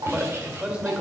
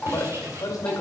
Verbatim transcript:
But let's make